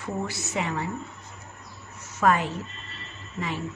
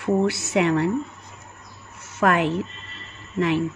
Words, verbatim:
four seven five nine.